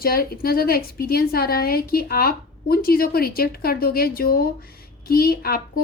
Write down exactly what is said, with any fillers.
इतना ज़्यादा एक्सपीरियंस आ रहा है कि आप उन चीज़ों को रिजेक्ट कर दोगे जो कि आपको